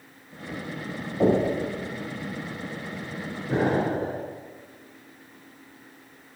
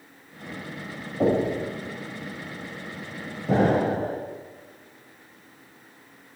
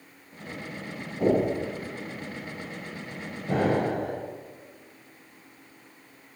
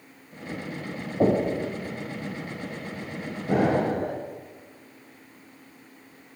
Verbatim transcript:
(no speech)